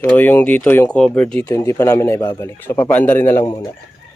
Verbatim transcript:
So yung dito, yung cover dito, hindi pa namin na ibabalik. So papaanda rin na lang muna.